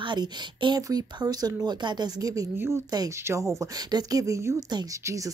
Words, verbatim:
body, every person, Lord God, that's giving you thanks, Jehovah, that's giving you thanks, Jesus.